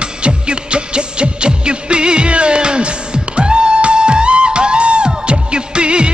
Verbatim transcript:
Check your, check, check, check, check your feelings.